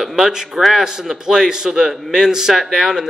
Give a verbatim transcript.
much grass in the place, so the men sat down and